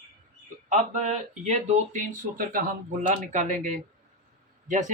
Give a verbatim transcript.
तो अब ये दो तीन सूत्र का हम गुल्ला निकालेंगे। जैसे